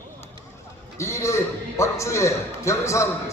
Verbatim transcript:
이 일 회 박주혜 경산